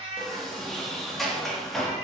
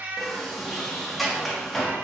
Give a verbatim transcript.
(no speech)